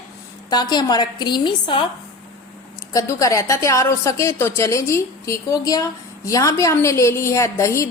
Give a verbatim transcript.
ताकि हमारा क्रीमी सा कद्दू का रायता तैयार हो सके। तो चलें जी, ठीक हो गया। यहाँ पे हमने ले ली है दही।